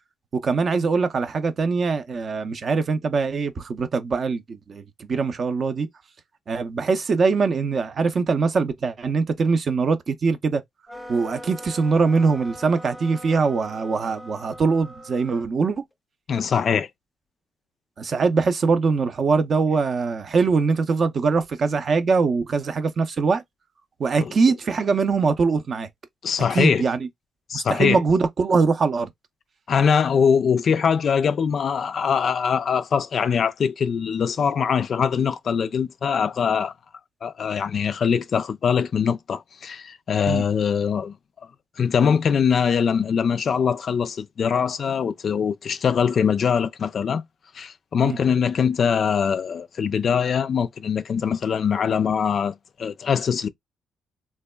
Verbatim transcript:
وكمان عايز اقول لك على حاجة تانية، آه، مش عارف انت بقى ايه بخبرتك بقى الج- الكبيرة ما شاء الله دي. آه، بحس دايما ان، عارف انت المثل بتاع ان انت ترمي سنارات كتير كده، واكيد في سنارة منهم السمكة هتيجي فيها وه... وه... وهتلقط زي ما بنقوله. صحيح. ساعات بحس برضو ان الحوار ده هو حلو، ان انت تفضل تجرب في كذا حاجة وكذا حاجة في نفس الوقت، واكيد في حاجة منهم هتلقط معاك. اكيد صحيح. يعني، مستحيل صحيح. مجهودك كله هيروح على الارض. انا و- وفي حاجه قبل ما أ- أ- أ- أفص يعني اعطيك اللي صار معي في هذه النقطه اللي قلتها، ابغى أ- يعني اخليك تاخذ بالك من نقطه. مم. آه، انت ممكن ان لما لما ان شاء الله تخلص الدراسه وت- وتشتغل في مجالك مثلا، مم. ممكن انك انت في البدايه، ممكن انك انت مثلا على ما تاسس